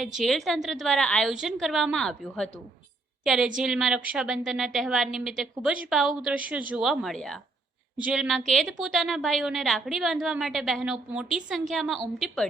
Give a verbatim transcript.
Jail તંત્ર દ્વારા આયોજન કરવામાં આવ્યું હતું। ત્યારે જેલમાં રક્ષાબંધનના તહેવાર નિમિત્તે ખૂબ જ ભાવુક દ્રશ્યો જોવા મળ્યા। જેલમાં કેદ પોતાના ભાઈઓને રાખડી બાંધવા માટે બહેનો મોટી સંખ્યામાં ઉમટી પડી